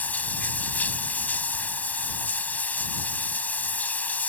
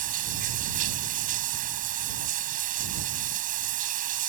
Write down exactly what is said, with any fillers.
(no speech)